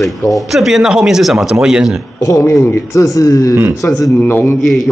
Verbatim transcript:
水沟。这边那后面是什么？怎么会淹水？后面这是、嗯、算是农业用。